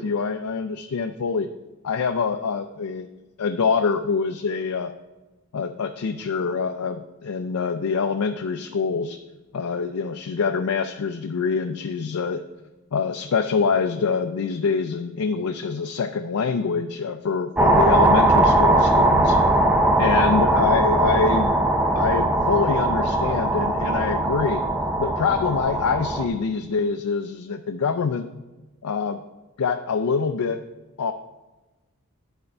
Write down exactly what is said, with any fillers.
you. I, I understand fully. I have a, a, a daughter who is a, a, a teacher uh, in uh, the elementary schools. Uh, you know, she's got her master's degree and she's uh, uh, specialized uh, these days in English as a second language uh, for, for the elementary school students. And I, I, I fully understand and, and I agree. The problem I, I see these days is, is that the government uh, got a little bit off